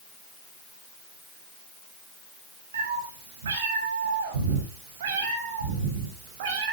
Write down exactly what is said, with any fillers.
(no speech)